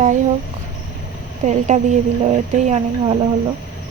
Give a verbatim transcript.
যাই হোক, তেলটা দিয়ে দিল, এতেই অনেক ভালো হলো।